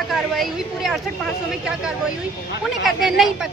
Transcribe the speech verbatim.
कार्रवाई हुई, पूरे अड़सठ महासों में क्या कार्रवाई हुई, उन्हें कहते हैं नहीं पता।